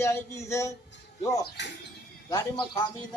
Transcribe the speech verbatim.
આવી ગઈ છે જો ગાડીમાં ખામી